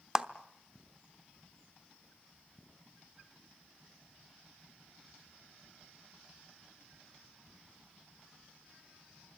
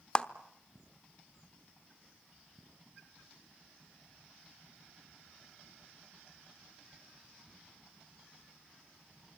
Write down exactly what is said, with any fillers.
(no speech)